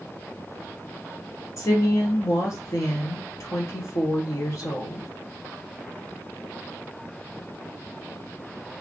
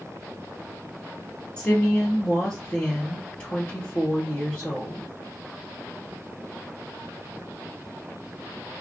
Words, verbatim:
Simeon was then twenty-four years old.